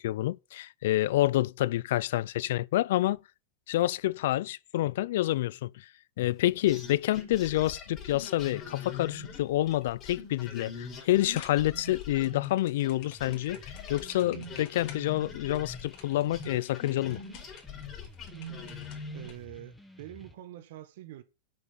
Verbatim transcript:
gerekiyor bunun. Eee, orada da tabii birkaç tane seçenek var ama JavaScript hariç frontend yazamıyorsun. Eee, peki backend'de de JavaScript yazsa ve kafa karışıklığı olmadan tek bir dille her işi halletse eee, daha mı iyi olur sence? Yoksa backend'de Java- JavaScript kullanmak eee, sakıncalı mı? Ee, benim bu konuda şahsi gör